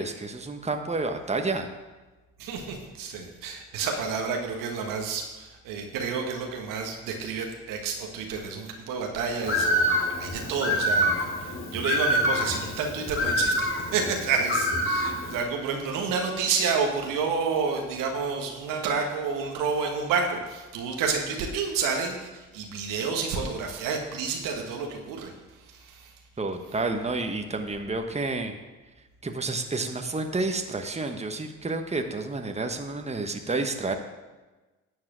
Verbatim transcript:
Es que eso es un campo de batalla. Sí, esa palabra creo que es la más, eh, creo que es lo que más describe X o Twitter. Es un campo de batalla, es, hay de todo. O sea, yo le digo a mi esposa, si no está en Twitter no existe. es, es algo, por ejemplo, no, una noticia ocurrió, digamos, un atraco o un robo en un banco. Tú buscas en Twitter, ¡pum!, salen y videos y fotografías explícitas de todo lo que ocurre. Total, ¿no? Y, y también veo que que pues es, es una fuente de distracción. Yo sí creo que de todas maneras uno necesita distraer